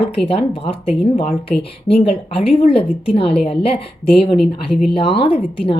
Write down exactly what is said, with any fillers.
வாழ்க்கைதான் வார்த்தையின் வாழ்க்கை. நீங்கள் அழிவுள்ள வித்தினாலே அல்ல, தேவனின் அழிவில்லாத வித்தினாலே